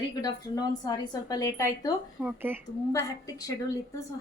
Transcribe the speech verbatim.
Very good afternoon. ಸಾರಿ ಸ್ವಲ್ಪ late ಆಯ್ತು. Okay, ತುಂಬಾ ಹ್ಯಾಕ್ಟಿಕ್ ಶೆಡ್ಯೂಲ್ ಇತ್ತು. ಸೊ